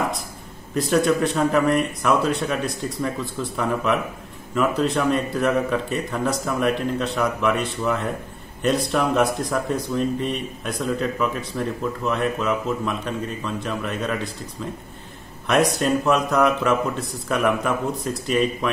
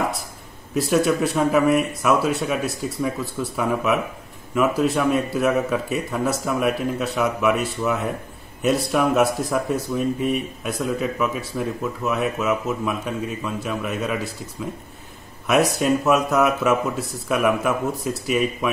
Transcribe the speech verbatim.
पिछले चौबीस घंटा में साउथ ओडिशा का डिस्ट्रिक्ट्स में कुछ कुछ स्थानों पर, नॉर्थ ओडिशा में एक दो जगह करके थंडरस्टॉर्म लाइटनिंग के साथ बारिश हुआ है। हेलस्टॉर्म, गास्टी सरफेस विंड भी आइसोलेटेड पॉकेट्स में रिपोर्ट हुआ है कोरापुट, मालकानगिरी, गंजाम, रायगढ़ डिस्ट्रिक्ट्स में। हाईएस्ट रेनफॉल था कोरापुट डिस्ट्रिक्ट का लामतापुर अड़सठ पॉइंट